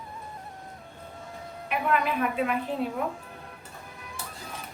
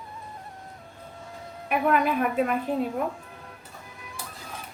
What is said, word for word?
এখন আমি হাতে মাখিয়ে নেব।